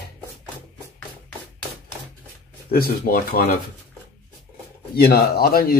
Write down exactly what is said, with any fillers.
This is my kind of, you know, I don't use